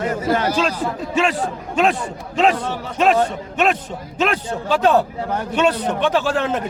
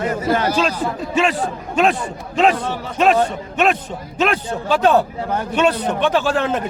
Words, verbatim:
ষোলোশো ষোলোশো ষোলোশো ষোলোশো ষোলোশো ষোলোশো কত ষোলোশো কত কত অন্য